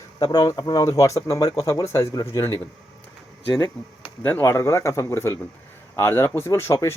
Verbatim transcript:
তারপর আপনারা আমাদের হোয়াটসঅ্যাপ নাম্বারে কথা বলে সাইজগুলো একটু জেনে নেবেন, জেনে দেন অর্ডারগুলো কনফার্ম করে ফেলবেন। আর যারা পসিবল শপে